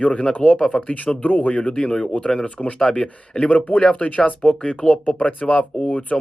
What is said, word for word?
Юргена Клопа фактично другою людиною у тренерському штабі Ліверпуля в той час, поки Клоп попрацював у цьому